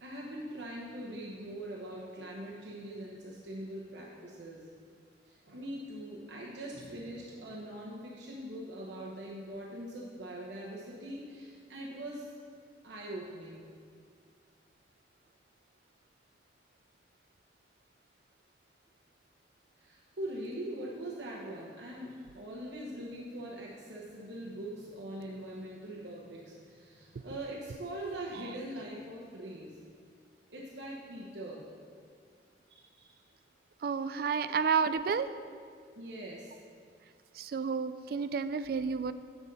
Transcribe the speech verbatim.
I have been trying to read more about climate change and sustainable practices. Me too. I just finished a non-fiction book about the importance of biodiversity and it was eye-opening. Oh really? What was that one? I'm always looking for accessible books on environmental topics. Uh, it's called The Hidden Life of Trees. It's by Peter. Oh, hi, am I audible? Yes. So, can you tell me where you were?